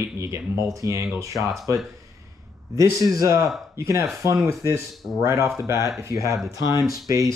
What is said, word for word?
You get multi-angle shots, but this is, uh, you can have fun with this right off the bat if you have the time, space,